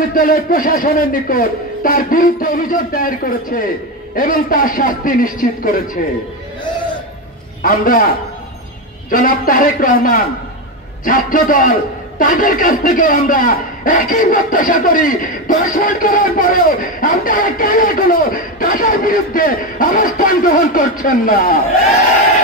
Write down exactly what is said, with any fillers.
বিশ্ববিদ্যালয় প্রশাসনের নিকট তার বিরুদ্ধে অভিযোগ দায়ের করেছে এবং তার শাস্তি নিশ্চিত করেছে। আমরা জনাব তারেক রহমান, ছাত্রদল, তাদের কাছ থেকে আমরা একই প্রত্যাশা করি। দর্শন করার পরেও আপনারা কেন এখনো তাদের বিরুদ্ধে অবস্থান গ্রহণ করছেন না?